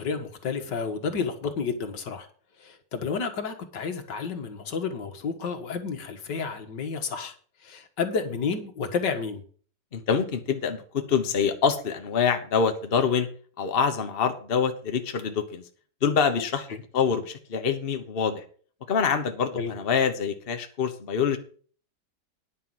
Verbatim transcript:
بطريقة مختلفة وده بيلخبطني جدًا بصراحة. طب لو أنا بقى كنت عايز أتعلم من مصادر موثوقة وأبني خلفية علمية صح، أبدأ منين وأتابع مين؟ أنت ممكن تبدأ بكتب زي أصل الأنواع دوّة لداروين أو أعظم عرض دوّة لريتشارد دوكنز، دول بقى بيشرحوا إمم، التطور بشكل علمي وواضح، وكمان عندك برضه حلو. قنوات زي كراش كورس بيولوجي